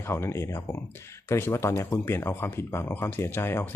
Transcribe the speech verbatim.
เขานั่นเองนะครับผมก็เลยคิดว่าตอนนี้คุณเปลี่ยนเอาความผิดหวังเอาความเสียใจเอา